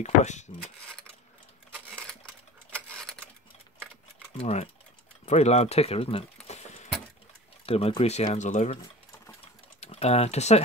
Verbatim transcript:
questioned. Alright. Very loud ticker, isn't it? Got my greasy hands all over it. Uh, to set